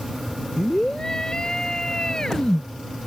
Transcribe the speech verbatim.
(no speech)